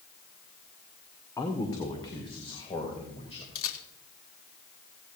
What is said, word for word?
I will tell a case as hard and witch hunt.